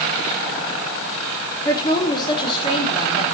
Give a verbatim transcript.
Her tone was such a strange one that